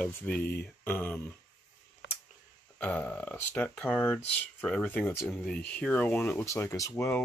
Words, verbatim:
of the um, uh, stat cards for everything that's in the hero one, it looks like, as well.